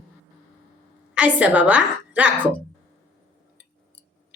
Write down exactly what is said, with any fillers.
আচ্ছা বাবা, রাখো।